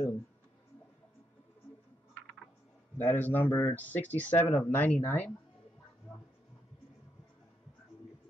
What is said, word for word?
That is numbered sixty-seven of ninety-nine.